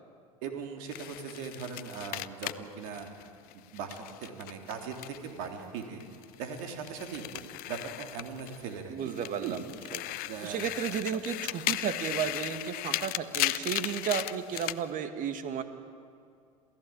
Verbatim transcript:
এবং সেটা হচ্ছে যে ধরেন আ যখন কিনা বাসাতে মানে কাজের থেকে বাড়ি ফিরে দেখা যায় সাথে সাথেই ব্যাপারটা এমন না যে ফেলে রাখি। বুঝতে পারলাম। আ তো সেক্ষেত্রে যেদিনকে ছুটি থাকে বা যেদিনকে ফাঁকা থাকে সেই দিনটা আপনি কিরমভাবে এই সময়